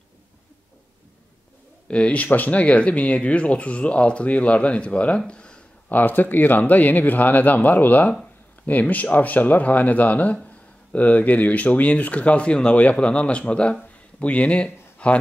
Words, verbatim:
e, iş başına geldi. bin yedi yüz otuz altılı yıllardan itibaren artık İran'da yeni bir hanedan var. O da neymiş? Afşarlar Hanedanı e, geliyor. İşte o bin yedi yüz kırk altı yılında o yapılan anlaşmada bu yeni